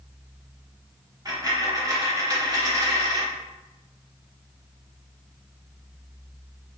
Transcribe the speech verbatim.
(no speech)